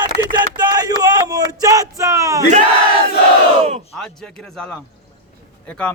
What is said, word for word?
भारतीय जनता युवा मोर्चाचा विजय असो। आज जे कितें जालां एका